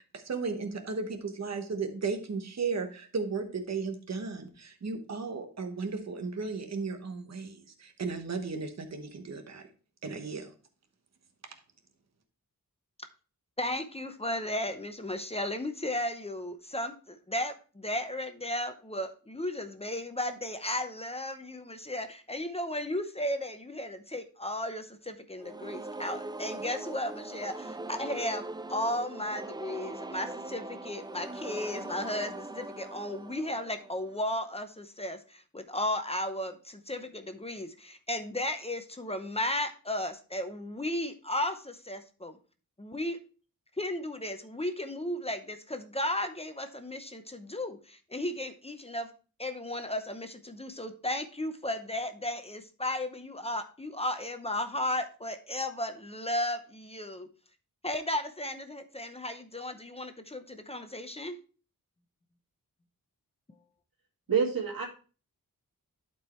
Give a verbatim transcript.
sowing into other people's lives so that they can share the work that they have done. You all are wonderful and brilliant in your own ways. And I love you, and there's nothing you can do about it. And I yield. Thank you for that, Mister Michelle. Let me tell you something. That that right there, well, you just made my day. I love you, Michelle. And you know, when you say that, you had to take all your certificate and degrees out. And guess what, Michelle? I have all my degrees, my certificate, my kids, my husband's certificate on. We have like a wall of success with all our certificate degrees. And that is to remind us that we are successful. We can do this. We can move like this because God gave us a mission to do, and He gave each and every one of us a mission to do. So thank you for that. That inspired me. You are you are in my heart forever. Love you. Hey, Doctor Sanders, Sanders, how you doing? Do you want to contribute to the conversation? Listen, I